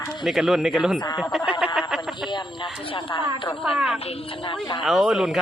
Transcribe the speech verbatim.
นี่กันรุ่นนี่กันรุ่นสาวประภาดาคนเยี่ยมนักวิชาการตรวจเงินแผ่นดินคณะการเอารุ่น